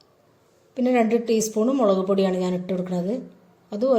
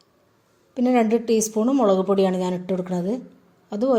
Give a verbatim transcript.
പിന്നെ രണ്ട് ടീസ്പൂൺ മുളക് പൊടിയാണ് ഞാൻ ഇട്ട് കൊടുക്കുന്നത്. അത്